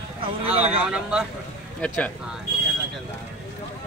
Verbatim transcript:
Number. अच्छा, कैसा चल रहा है?